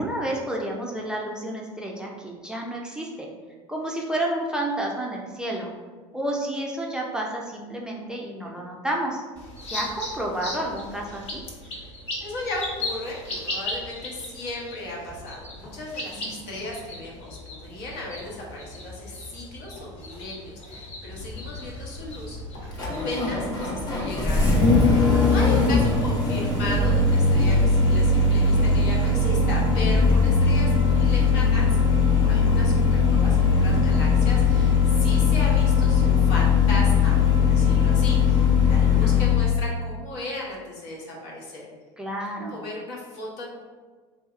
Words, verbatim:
Una vez podríamos ver la luz de una estrella que ya no existe, como si fueran un fantasma en el cielo, o si eso ya pasa simplemente y no lo notamos. ¿Ya ha comprobado algún caso así? Eso ya ocurre y probablemente siempre ha pasado. Muchas de las estrellas que vemos podrían haber desaparecido hace siglos o milenios, pero seguimos viendo su luz porque apenas nos está llegando. No hay un caso confirmado de una estrella visible a simple vista que ya no exista, pero con estrellas muy lejanas, como algunas supernovas en otras galaxias, sí se ha visto su fantasma, por decirlo así, la luz que muestra cómo eran antes de desaparecer. Claro. O ver una foto